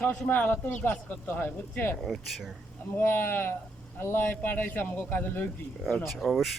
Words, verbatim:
সবসময় আলাতুল কাজ করতে হয় বুঝছেন। আচ্ছা আমরা আল্লাহ পাঠাইছে আমাকে কাজে লই কি। আচ্ছা অবশ্যই।